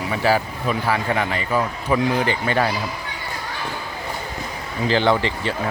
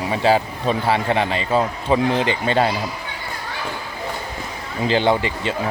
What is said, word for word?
มันจะทนทานขนาดไหนก็ทนมือเด็กไม่ได้นะครับโรงเรียนเราเด็กเยอะนะ